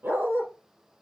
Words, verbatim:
(no speech)